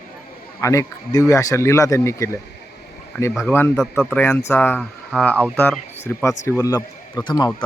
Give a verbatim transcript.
अनेक दिव्य अशा लीला त्यांनी केल्या आणि भगवान दत्तात्रयांचा हा अवतार श्रीपाद श्रीवल्लभ प्रथम अवतार